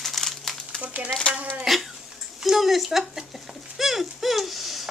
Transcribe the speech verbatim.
¿Por qué la caja de...? ¿Dónde está?